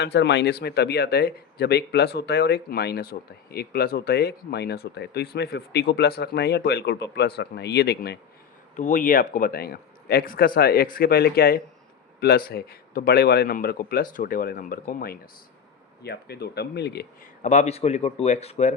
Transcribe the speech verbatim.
Answer minus में तभी आता है जब एक प्लस होता है और एक माइनस होता है, एक प्लस होता है एक माइनस होता है। तो इसमें फिफ्टी को प्लस रखना है या ट्वेल्व को प्लस रखना है ये देखना है, तो वो ये आपको बताएगा। एक्स का सा एक्स के पहले क्या है, प्लस है, तो बड़े वाले नंबर को प्लस, छोटे वाले नंबर को माइनस। ये आपके दो टर्म मिल गए। अब आप इसको लिखो टू एक्स स्क्वायर